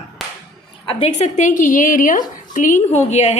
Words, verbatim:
आप देख सकते हैं कि ये एरिया क्लीन हो गया है।